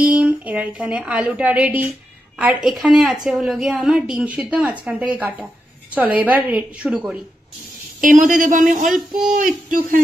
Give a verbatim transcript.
ডিম, এবার এখানে আলুটা রেডি, আর এখানে আছে হলো গিয়ে আমার ডিম সিদ্ধ মাঝখান থেকে কাটা। চলো এবার শুরু করি। এর মধ্যে দেবো আমি অল্প একটুখানি